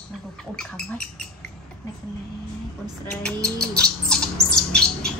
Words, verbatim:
nó cũng ốp khắm ấy này con này con sợi